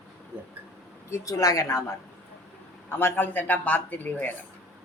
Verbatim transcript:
কিচ্ছু লাগে না আমার আমার খালি একটা বাদ দিলেই হয়ে গেল।